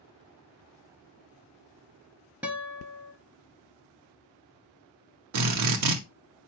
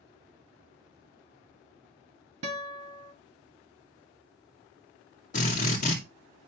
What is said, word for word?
(no speech)